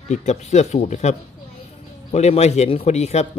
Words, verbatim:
ติดกับเสื้อสูทนะครับก็เลยมาเห็นพอดีครับ